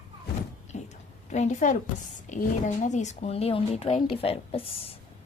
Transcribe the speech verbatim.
Twenty five rupees ఏదైనా తీసుకోండి, only twenty five rupees.